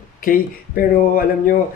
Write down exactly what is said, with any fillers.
Okay, pero alam nyo,